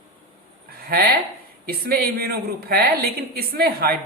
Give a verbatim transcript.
है, इसमें immuno group है, लेकिन इसमें हाइड्रोजन